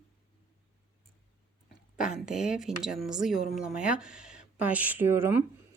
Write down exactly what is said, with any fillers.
Ben de fincanınızı yorumlamaya başlıyorum.